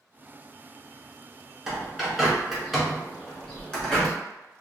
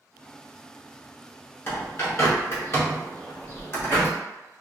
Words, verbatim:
(no speech)